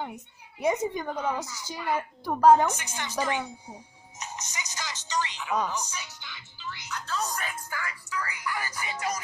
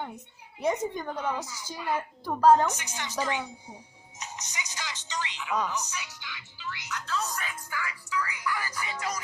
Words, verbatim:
E esse filme que eu tava assistindo é Tubarão Branco. Ó.